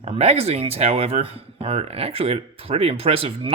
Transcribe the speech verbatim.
Our magazines, however, are actually a pretty impressive